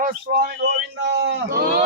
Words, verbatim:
Swamy Govinda.